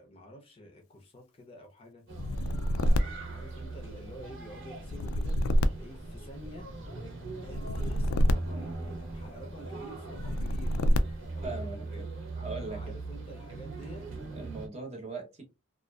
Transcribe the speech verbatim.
ما اعرفش كورسات كده او حاجه، عارف انت اللي هو ايه بيقعدوا يحسبوا كده ايه في ثانيه رقم كبير في رقم كبير. فاهمك. اقول لك عارف انت الحاجات دي الموضوع دلوقتي